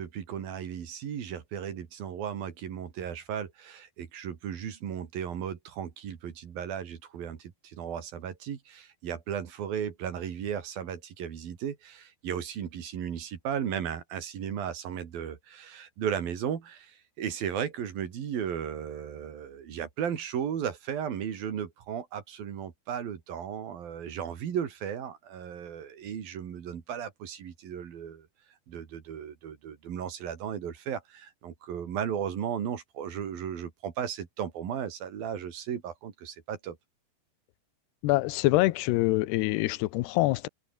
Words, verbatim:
Depuis qu'on est arrivé ici, j'ai repéré des petits endroits, moi qui ai monté à cheval et que je peux juste monter en mode tranquille, petite balade. J'ai trouvé un petit petit endroit sympathique. Il y a plein de forêts, plein de rivières sympathiques à visiter. Il y a aussi une piscine municipale, même un un cinéma à cent mètres de de la maison et c'est vrai que je me dis, heu, il y a plein de choses à faire, mais je ne prends absolument pas le temps. Heu, j'ai envie de le faire, heu et je me donne pas la possibilité de le de de de de de de me lancer là-dedans et de le faire. Donc heu, malheureusement, non, je prends je je je prends pas assez de temps pour moi et ça, là, je sais par contre que c'est pas top. Bah, c'est vrai que et je te comprends,